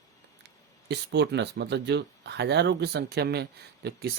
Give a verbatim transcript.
स्पोर्टनर्स मतलब जो हजारों की संख्या में जो किसान